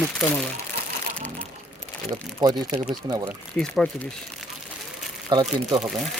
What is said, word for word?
মুক্তামালা এটা পঁয়ত্রিশ টাকা পিস কিনা পড়ে, পিস পঁয়ত্রিশ। কালার তিনটা হবে।